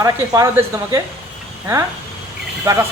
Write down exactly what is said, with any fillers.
আর কি পার দিয়েছে তোমাকে? হ্যাঁ, বেটা